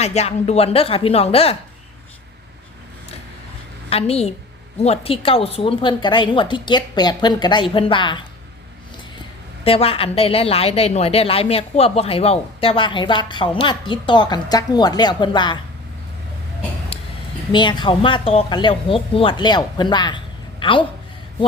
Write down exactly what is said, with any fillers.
อย่างด่วนเด้อค่ะพี่น้องเด้ออันนี้งวดที่เก้าศูนย์เพิ่นก็ได้งวดที่เจ็ดแปดเพิ่นก็ได้เพิ่นว่าแต่ว่าอันได้หลายๆได้หน่วยได้หลายแม่ครัวบ่ให้เว้าแต่ว่าให้ว่าเขามาติดต่อกันจักงวดแล้วเพิ่นว่าแม่เขามาต่อกันแล้วหกงวดแล้วเพิ่นว่าเอา